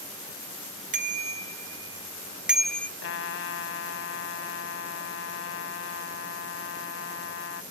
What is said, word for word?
(no speech)